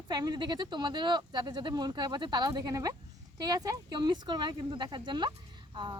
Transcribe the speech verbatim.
Family দেখেছে, তোমাদেরও যাদের যাদের মন খারাপ আছে তারাও দেখে নেবে, ঠিক আছে? কেউ মিস করবে না কিন্তু দেখার জন্য।